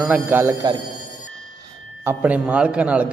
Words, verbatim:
ਨਾਲ ਗੱਲ ਕਰਕੇ ਆਪਣੇ ਮਾਲਕਾਂ ਨਾਲ